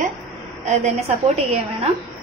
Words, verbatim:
അതെന്നെ സപ്പോർട്ട് ചെയ്യാൻ വേണം.